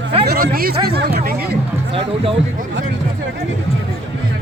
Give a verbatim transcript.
बीच में काटेंगे, साइड हो जाओगे।